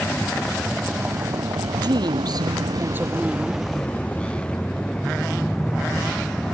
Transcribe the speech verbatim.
"Dreams," answered Nan.